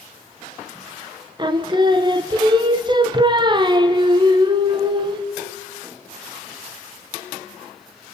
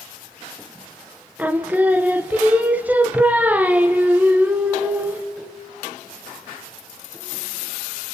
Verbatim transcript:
I'm gonna be so bright.